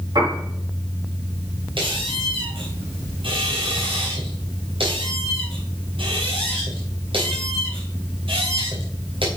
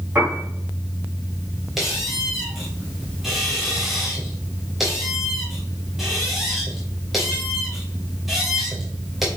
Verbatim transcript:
(no speech)